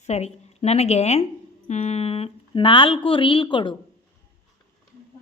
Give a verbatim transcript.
ಸರಿ, ನನಗೆ ನಾಲ್ಕು ರೀಲ್ ಕೊಡು.